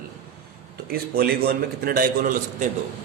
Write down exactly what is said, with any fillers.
तो इस पॉलीगॉन में कितने डायगोनल हो सकते हैं? दो।